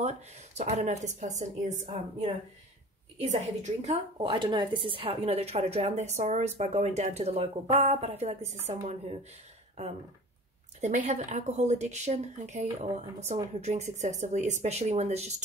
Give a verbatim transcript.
So I don't know if this person is, um, you know, is a heavy drinker, or I don't know if this is how, you know, they try to drown their sorrows by going down to the local bar, but I feel like this is someone who, um, they may have an alcohol addiction, okay, or um, someone who drinks excessively, especially when there's just